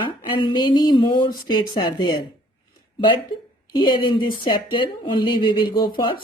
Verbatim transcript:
and many more states are there. But here in this chapter only we will go for